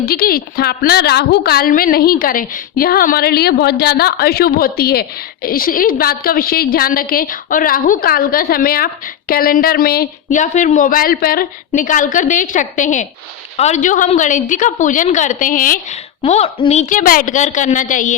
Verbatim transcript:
जी की स्थापना राहु काल में नहीं करें, यह हमारे लिए बहुत ज़्यादा अशुभ होती है। इस इस बात का विशेष ध्यान रखें और राहु काल का समय आप कैलेंडर में या फिर मोबाइल पर निकाल कर देख सकते हैं। और जो हम गणेश जी का पूजन करते हैं वो नीचे बैठकर करना चाहिए।